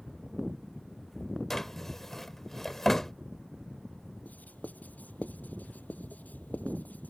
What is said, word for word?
(no speech)